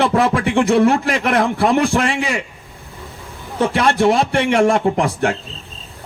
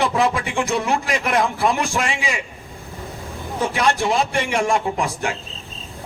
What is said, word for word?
Property को जो लूट लेकर हम खामोश रहेंगे तो क्या जवाब देंगे अल्लाह को पास जाके।